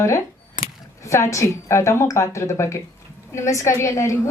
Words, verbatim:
ಅವರೇ ಸಾಚಿ ತಮ್ಮ ಪಾತ್ರದ ಬಗ್ಗೆ. ನಮಸ್ಕಾರ ಎಲ್ಲರಿಗೂ.